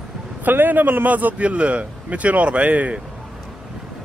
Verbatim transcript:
خلينا من المازوت ديال مئتين وأربعين.